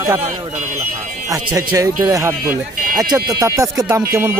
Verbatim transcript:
আচ্ছা আচ্ছা, এটারে হাট বলে। আচ্ছা, তার আজকে দাম কেমন